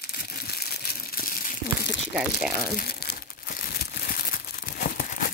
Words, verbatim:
I'll put you guys down.